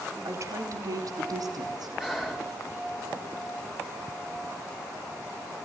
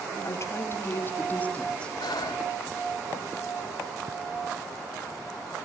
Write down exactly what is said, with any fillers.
I try and gauge the distance.